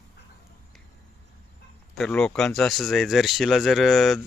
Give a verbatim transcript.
तर लोकांचं असंच आहे, जर्शीला जर